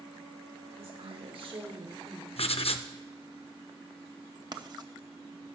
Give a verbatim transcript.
This island show you.